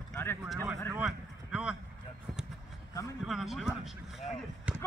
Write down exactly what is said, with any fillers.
Давай, давай, давай. Давай, нашли, нашли.